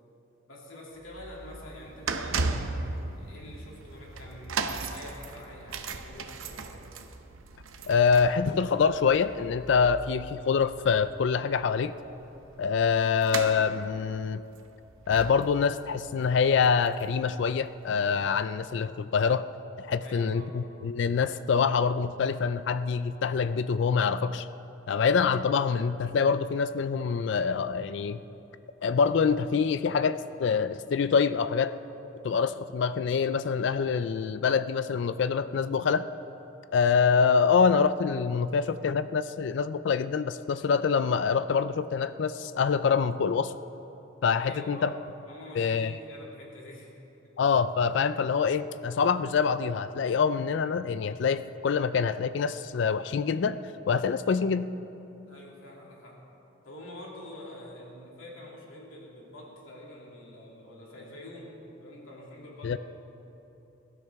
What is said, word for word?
بس بس كمان مثلا انت ايه اللي شفته هناك كان آه، حته الخضار شويه، ان انت في في خضره في في كل حاجه حواليك. آه، م- آه، برضو الناس تحس ان هي كريمه شويه آه، عن الناس اللي في القاهره. حته ان ايوه. ان الناس طباعها برضو مختلفه، ان حد يجي يفتح لك بيته وهو ما يعرفكش. آه، بعيدا عن طباعهم، ان انت هتلاقي برضو في ناس منهم آه، يعني برضو انت في في حاجات ستيريوتايب او حاجات بتبقى راسخه في دماغك، ان ايه مثلا اهل البلد دي مثلا المنوفيه دولت ناس بخله. اه آه، انا رحت المنوفيه شفت هناك ناس ناس بخله جدا، بس في نفس الوقت لما رحت برضو شفت هناك ناس اهل كرم من فوق الوصف. فحته ايوه، انت اه هم ب... مشهورين فعلا الحته دي. اه فاهم، فاللي هو ايه صوابعك مش زي بعضيها، هتلاقي اه مننا نا- يعني هتلاقي في كل مكان هتلاقي في ناس وحشين جدا، وهتلاقي ناس كويسين جدا. ايوه فعلا عندك حق. طب هم برضو آه، المنوفيه كانوا مشهورين بال- بالبط تقريبا وال- ولا الف- الفيوم الفيوم كانوا مشهورين بالبط.